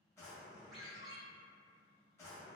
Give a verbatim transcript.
(no speech)